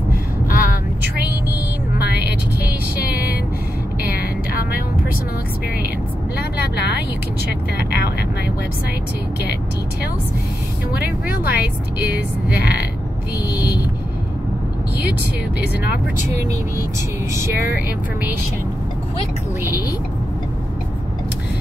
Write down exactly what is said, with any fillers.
um, training, my education, and uh, my own personal experience. Blah, blah, blah. You can check that out at my website to get details. And what I realized is that the YouTube is an opportunity to share information quickly